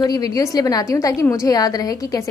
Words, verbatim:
और ये वीडियो इसलिए बनाती हूँ ताकि मुझे याद रहे कि कैसे